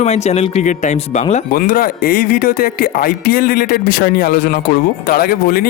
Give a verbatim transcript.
My channel cricket Times Bangla. বন্ধুরা, এই ভিডিওতে একটি আইপিএল রিলেটেড বিষয় নিয়ে আলোচনা করব। তার আগে বলিনি,